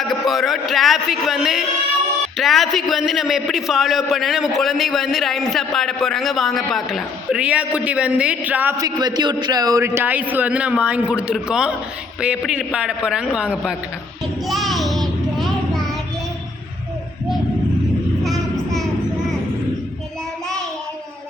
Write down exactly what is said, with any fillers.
பார்க்க போகிறோம். டிராஃபிக் வந்து டிராஃபிக் வந்து நம்ம எப்படி ஃபாலோ பண்ணணும், நம்ம குழந்தைங்க வந்து ரைம்ஸாக பாட போகிறாங்க, வாங்க பார்க்கலாம். ரியா குட்டி வந்து டிராஃபிக் பற்றி ஒரு ஒரு டாய்ஸ் வந்து நம்ம வாங்கி கொடுத்துருக்கோம். இப்போ எப்படி பாட போகிறாங்க வாங்க பார்க்கலாம்.